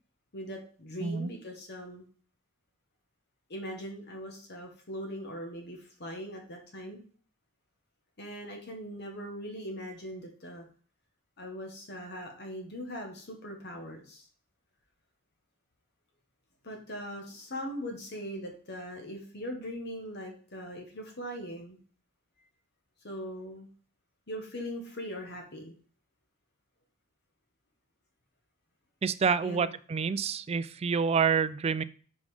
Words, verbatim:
with that dream Mhm. because um, imagine I was uh, floating or maybe flying at that time, and I can never really imagine that uh, I was uh, ha- I do have superpowers. But uh, some would say that uh, if you're dreaming like uh, if you're flying, so you're feeling free or happy, Is that what and it means if you are dreaming?